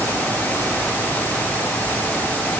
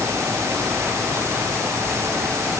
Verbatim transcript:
(no speech)